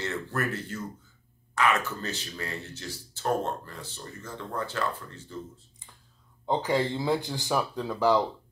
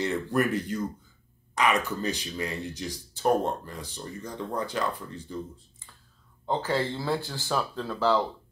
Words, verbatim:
it'll render you out of commission, man. You just toe up, man. So you got to watch out for these dudes. Okay, you mentioned something about